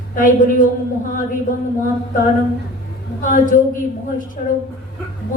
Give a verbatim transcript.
তাই বলি ওম মহাদেবং মহাত্মানং মহাযোগী মহেশ্বরং